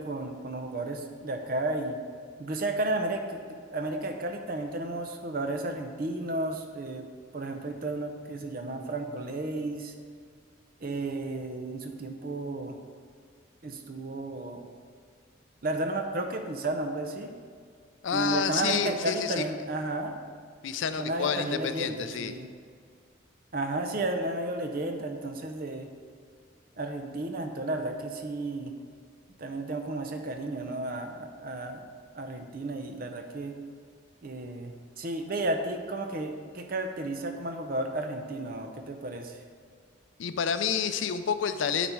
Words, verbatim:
con, con los jugadores de acá. Y incluso acá en América, América de Cali también tenemos jugadores argentinos, eh, por ejemplo hay todo lo que se llama Franco Leis, eh, en su tiempo estuvo, la verdad no me creo que Pisano, algo así. Ah, sí, sí, sí, sí. Ajá. Pisano que jugaba en Independiente, sí. Ajá, sí, es medio leyenda, entonces de Argentina, entonces la verdad que sí, también tengo como ese cariño, ¿no? A, a, a Argentina y la verdad que, eh, sí, ve, a ti como que, ¿qué caracteriza como al jugador argentino? ¿Qué te parece? Y para mí, sí, un poco el talento,